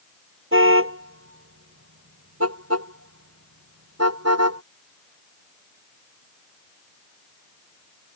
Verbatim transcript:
(no speech)